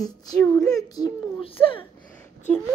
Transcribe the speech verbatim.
Ciula Kimusa.